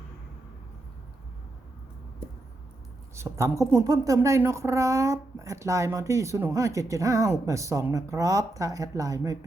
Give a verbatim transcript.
สอบถามข้อมูลเพิ่มเติมได้นะครับแอดไลน์มาที่ศูนย์ หก ห้า เจ็ด เจ็ด ห้า ห้า หก แปด สองนะครับถ้าแอดไลน์ไม่